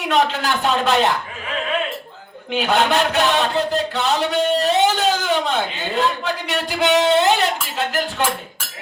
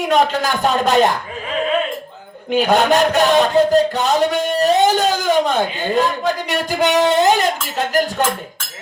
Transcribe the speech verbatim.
నోట్ల నా సాడుబాయ మీ కాకపోతే కాలమే లేదు మాకు లేకపోతే నిలిచిపోలేదు మీకు అది తెలుసుకోండి.